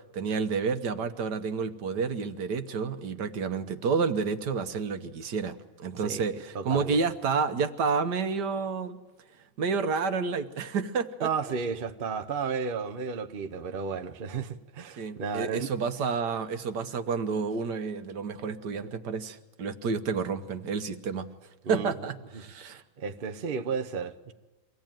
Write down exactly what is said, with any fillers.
Tenía el deber y aparte ahora tengo el poder y el derecho y prácticamente todo el derecho de hacer lo que quisiera. Sí, Entonces, como que ya totalmente. está, ya estaba medio, medio raro el light. No, sí, ya está, estaba medio, medio loquito, pero bueno. ya- Sí, e- Nada, eso pasa, eso pasa cuando uno es de los mejores estudiantes, parece. Los estudios te corrompen, el sistema. mm, este, sí, puede ser.